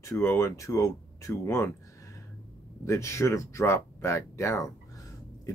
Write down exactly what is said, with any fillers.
two oh and two oh two one that should have dropped back down.